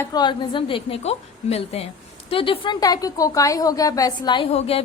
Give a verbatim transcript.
Micro organism देखने को मिलते हैं। तो डिफरेंट टाइप के कोकाई हो गया, बैसिलाई हो गया,